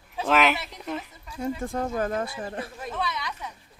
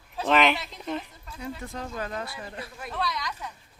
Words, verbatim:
انت صابع العشرة. اوعى يا عسل.